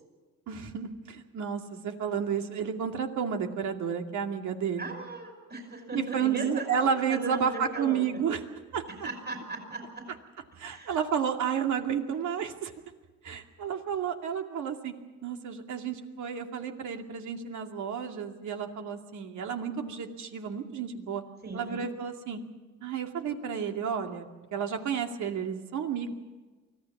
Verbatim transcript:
Nossa, você falando isso, ele contratou uma decoradora que é amiga dele, Ah, e foi um des ela veio fazendo uma desabafar comigo. propaganda. Ela falou: "Ai, eu não aguento mais". Ela falou ela falou assim: "Nossa, eu j" a gente foi eu falei pra ele pra gente ir nas lojas, e ela falou assim e ela é muito objetiva, muito gente boa, ela virou e Sim. falou assim: "Ai, eu falei pra ele: 'Olha'" porque ela já conhece ele, eles são amigos.